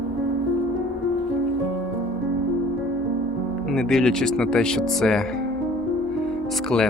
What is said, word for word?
Не дивлячись на те, що це склеп